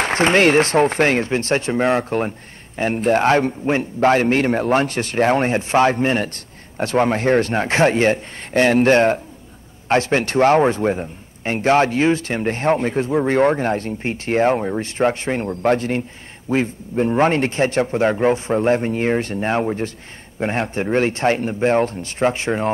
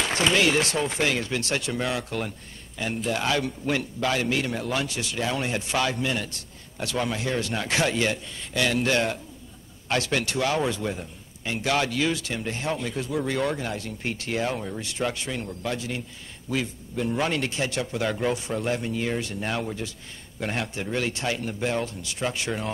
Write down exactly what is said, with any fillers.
To me, this whole thing has been such a miracle, and, and uh, I went by to meet him at lunch yesterday. I only had five minutes. That's why my hair is not cut yet. And uh, I spent two hours with him. And God used him to help me because we're reorganizing P T L, and we're restructuring, and we're budgeting. We've been running to catch up with our growth for eleven years, and now we're just going to have to really tighten the belt and structure and all.